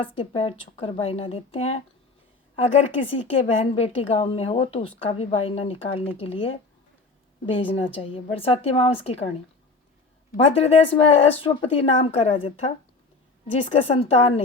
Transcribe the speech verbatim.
के पैर छूकर बायना देते हैं। अगर किसी के बहन बेटी गांव में हो तो उसका भी बायना निकालने के लिए भेजना चाहिए। बरसाती अमावस की कहानी। भद्र देश में अश्वपति नाम का राजा था जिसके संतान नहीं